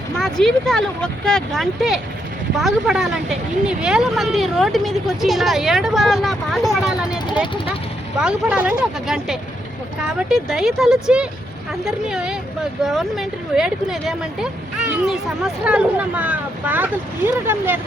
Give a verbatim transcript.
మా జీవితాలు ఒక్క గంటే బాగుపడాలంటే ఇన్ని వేల మంది రోడ్డు మీదకి వచ్చి ఇలా ఏడవాళ్ళ బాగుపడాలనేది లేకుండా బాగుపడాలంటే ఒక గంటే. కాబట్టి దయతలిచి అందరినీ గవర్నమెంట్ని వేడుకునేది ఏమంటే ఇన్ని సంవత్సరాలు ఉన్న మా బాధలు తీరడం లేదు.